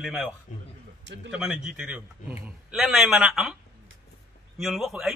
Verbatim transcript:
li may wax te mën a jiite réew mi len nay mën a am ñun waxu ay